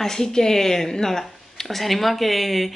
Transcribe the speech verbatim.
Así que nada, os animo a que